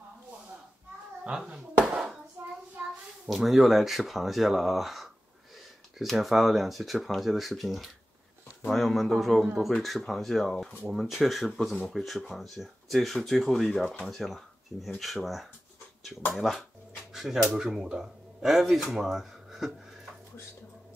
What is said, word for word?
啊？我们又来吃螃蟹了啊！之前发了两期吃螃蟹的视频，网友们都说我们不会吃螃蟹啊，我们确实不怎么会吃螃蟹。这是最后的一点螃蟹了，今天吃完就没了，剩下都是母的。哎，为什么？不知道。